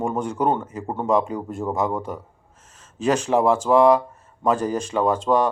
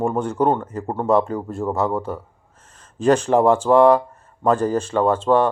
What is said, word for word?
मोलमजुरी करून हे कुटुंब आपले उपजीविका भागवतं. यशला वाचवा, माझ्या यशला वाचवा.